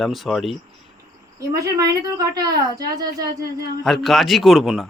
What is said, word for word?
I am sorry. এই মাসের মাইনে তোর কাটা। যা যা যা যা। আর কাজই করব না।